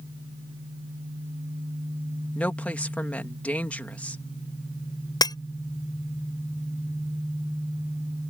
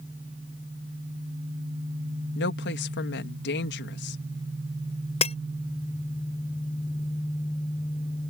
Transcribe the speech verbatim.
No place for men. Dangerous.